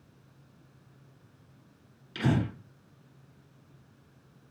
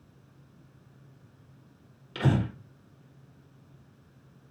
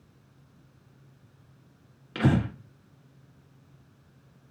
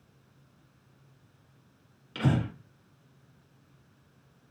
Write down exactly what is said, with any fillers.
(no speech)